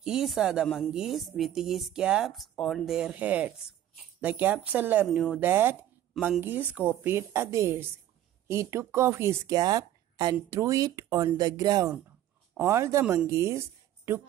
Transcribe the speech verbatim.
Geese are the monkeys with geese caps on their heads. The cap seller knew that monkeys copied others. He took off his cap and threw it on the ground. All the monkeys took